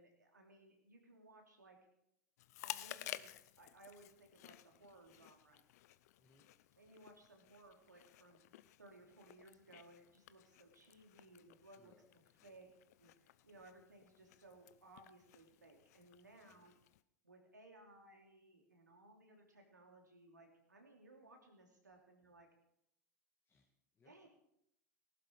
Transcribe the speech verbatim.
I mean, you can watch like, I, I always think of like the horror genre. Mm-hmm. And you watch some horror flick from thirty or forty years ago, and it just looks so cheesy, and the blood looks so fake, and, you know, everything's just so obviously fake. And now, with A I and all the other technology, like, I mean, you're watching this stuff, and you're like, Yep. dang,